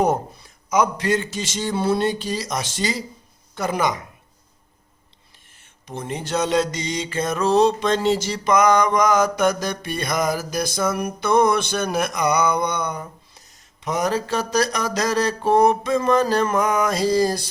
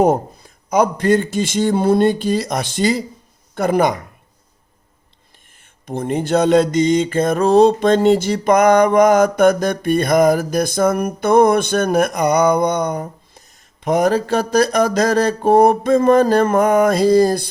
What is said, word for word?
अब फिर किसी मुनि की हंसी करना। पुनि जल दीख रूप निज पावा, तदपि हृदय संतोष न आवा। फरकत अधर कोप मन माही,